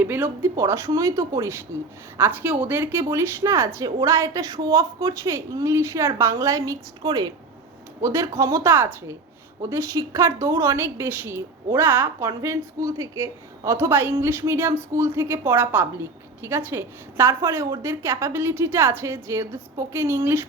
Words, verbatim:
Level অবধি পড়াশুনোই তো করিসনি, আজকে ওদেরকে বলিস না যে ওরা এটা শো অফ করছে ইংলিশে আর বাংলায় মিক্সড করে। ওদের ক্ষমতা আছে, ওদের শিক্ষার দৌড় অনেক বেশি, ওরা কনভেন্ট স্কুল থেকে অথবা ইংলিশ মিডিয়াম স্কুল থেকে পড়া পাবলিক, ঠিক আছে? তার ফলে ওদের ক্যাপাবিলিটিটা আছে যে ওদের স্পোকেন ইংলিশ